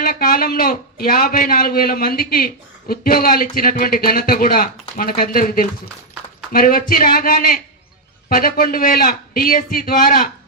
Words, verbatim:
కాలంలో యాభై నాలుగు వేల మందికి ఉద్యోగాలు ఇచ్చినటువంటి ఘనత కూడా మనకందరికీ తెలుసు. మరి వచ్చి రాగానే పదకొండు వేల డిఎస్సి ద్వారా